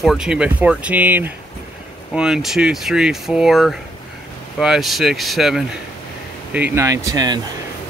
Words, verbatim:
fourteen by fourteen. One, two, three, four, five, six, seven, eight, nine, ten.